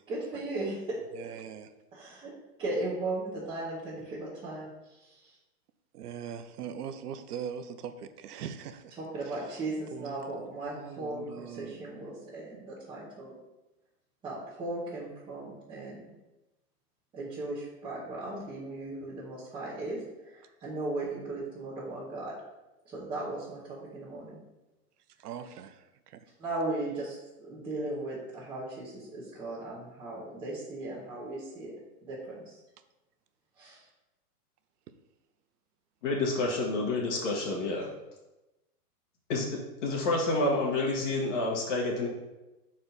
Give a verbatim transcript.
Good for you. Yeah, yeah, Get involved with the dialect then if you've got time. yeah. Uh, What's what's the what's the topic? Talking about Jesus now, what my whole conversation was in the title. That Paul came from in a Jewish background. He knew who the Most High is, and no way he believed in more than one God. So that was my topic in the morning. Oh, okay, okay. Now we're just dealing with how Jesus is God and how they see it and how we see it. Difference. Great discussion, though. Great discussion, yeah. It's, it's the first time I'm, I'm really seeing um, Sky getting